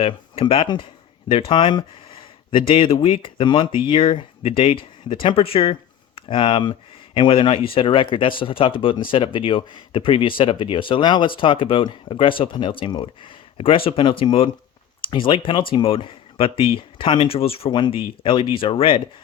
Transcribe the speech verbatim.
uh, combatant, their time, the day of the week, the month, the year, the date, the temperature, um, and whether or not you set a record. That's what I talked about in the setup video, the previous setup video. So now let's talk about aggressive penalty mode. Aggressive penalty mode is like penalty mode, but the time intervals for when the L E Ds are red